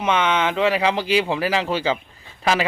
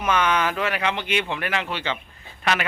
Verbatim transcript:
มาด้วยนะครับเมื่อกี้ผมได้นั่งคุยกับท่านนะครับ